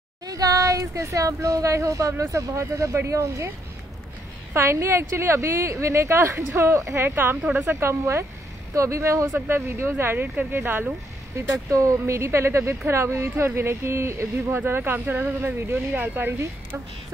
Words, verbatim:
Hey guys, कैसे आप लोग? आई होप आप लोग सब बहुत ज़्यादा बढ़िया होंगे। फाइनली एक्चुअली अभी विनय का जो है काम थोड़ा सा कम हुआ है, तो अभी मैं हो सकता है वीडियोस एडिट करके डालूं। अभी तक तो मेरी पहले तबीयत खराब हुई थी और विनय की भी बहुत ज़्यादा काम चल रहा था, तो मैं वीडियो नहीं डाल पा रही थी।